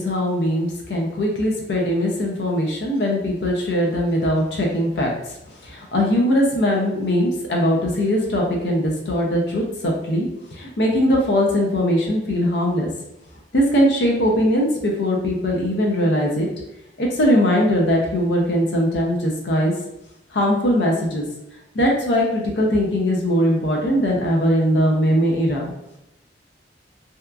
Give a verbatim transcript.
How memes can quickly spread misinformation when people share them without checking facts. A humorous mem- memes about a serious topic can distort the truth subtly, making the false information feel harmless. This can shape opinions before people even realize it. It's a reminder that humor can sometimes disguise harmful messages. That's why critical thinking is more important than ever in the meme era.